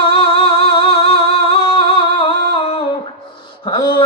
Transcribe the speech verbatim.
আল্লাহ